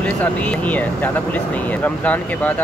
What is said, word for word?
Police अभी नहीं है, ज़्यादा पुलिस नहीं है। रमज़ान के बाद